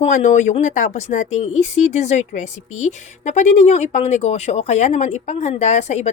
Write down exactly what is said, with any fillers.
kung ano yung natapos nating easy dessert recipe na pwede ninyong ipang negosyo o kaya naman ipanghanda sa iba't